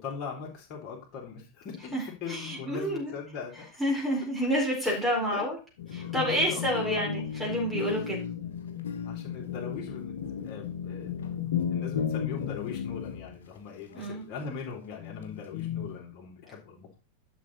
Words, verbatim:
طلع مكسب اكتر من والناس بتصدق ده. الناس بتصدقه معقول؟ طب ايه السبب يعني خليهم بيقولوا كده؟ عشان الدراويش بن- آه، آه، الناس بتسميهم دراويش نولان، يعني اللي هم ايه الناس مم. اللي انا منهم، يعني انا من دراويش نولان اللي هم بيحبوا المخ.